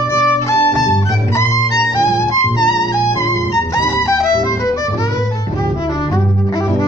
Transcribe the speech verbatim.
(no speech)